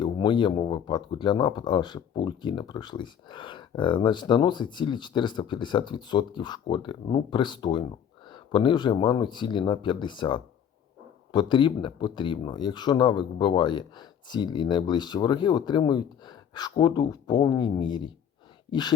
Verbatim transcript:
в моєму випадку для нападу, а ще по ульті не пройшлись, значить, наносить цілі чотириста п'ятдесят відсотків шкоди. Ну, пристойно. Понижує ману цілі на п'ятдесят. Потрібне? Потрібно. Якщо навик вбиває цілі і найближчі вороги, отримують шкоду в повній мірі. І ще